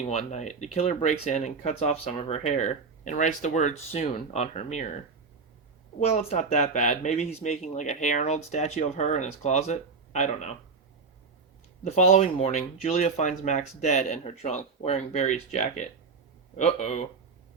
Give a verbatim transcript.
One night, the killer breaks in and cuts off some of her hair, and writes the word soon on her mirror. Well, it's not that bad. Maybe he's making like a Hey Arnold statue of her in his closet. I don't know. The following morning, Julia finds Max dead in her trunk, wearing Barry's jacket. Uh-oh.